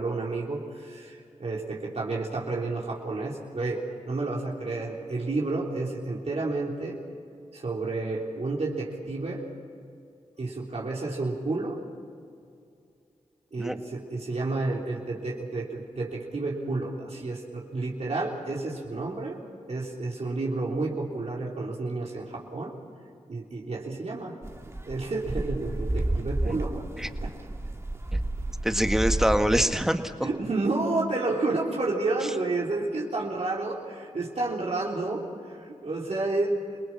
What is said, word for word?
un amigo, este, que también está aprendiendo japonés, güey, no me lo vas a creer. El libro es enteramente sobre un detective y su cabeza es un culo y Mm. se, y se llama el, el dete- dete- detective culo. Así es, literal, ese es su nombre. Es, es un libro muy popular con los niños en Japón y, y- y así se llama, el, el detective culo. Pensé que me estaba molestando. No, te lo juro por Dios, güey. O sea, es que es tan raro, es tan random. O sea, es,